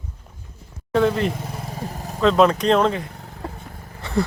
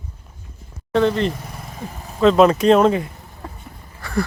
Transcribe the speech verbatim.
ਕਹਿੰਦੇ ਵੀ ਕੋਈ ਬਣ ਕੇ ਆਉਣਗੇ।